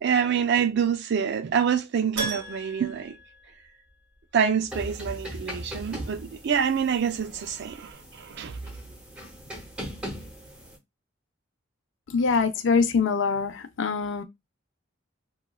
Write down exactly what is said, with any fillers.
Yeah, I mean, I do see it. I was thinking of maybe like time space manipulation, but yeah, I mean, I guess it's the same. Yeah, it's very similar. Um,